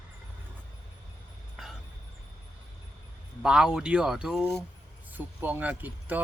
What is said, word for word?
Ba audio tu supaya kita